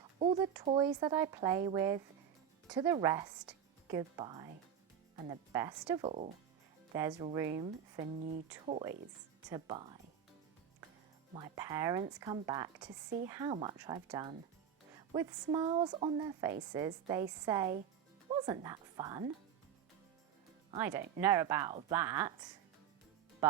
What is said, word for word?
all the toys that I play with. To the rest, goodbye. And the best of all, there's room for new toys to buy. My parents come back to see how much I've done. With smiles on their faces, they say, "Wasn't that fun?" I don't know about that, but